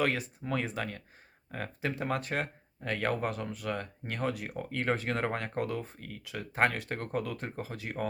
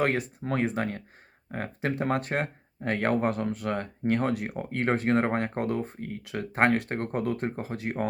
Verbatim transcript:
To jest moje zdanie w tym temacie. Ja uważam, że nie chodzi o ilość generowania kodów i czy taniość tego kodu, tylko chodzi o